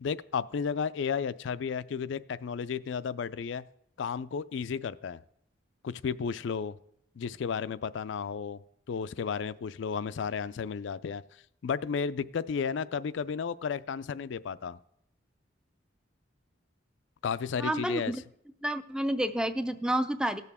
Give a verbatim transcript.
देख अपनी जगह एआई अच्छा भी है, क्योंकि देख टेक्नोलॉजी इतनी ज़्यादा बढ़ रही है, काम को इजी करता है। कुछ भी पूछ लो, जिसके बारे में पता ना हो तो उसके बारे में पूछ लो, हमें सारे आंसर मिल जाते हैं। बट मेरी दिक्कत ये है ना, कभी कभी ना वो करेक्ट आंसर नहीं दे पाता, काफ़ी सारी हाँ, पर चीज़ें ऐसी। जितना मैंने देखा है कि जितना उसकी तारीफ